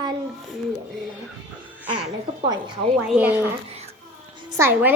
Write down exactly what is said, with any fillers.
บ้านเหลืองนะอ่าแล้วก็ปล่อยเขาไว้นะคะใส่ไว้